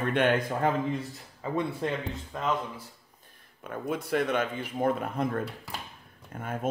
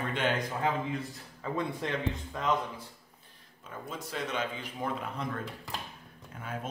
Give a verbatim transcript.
every day, so I haven't used, I wouldn't say I've used thousands, but I would say that I've used more than a hundred, and I've only